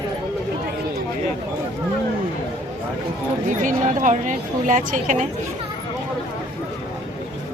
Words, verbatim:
বিভিন্ন ধরনের ফুল আছে এখানে।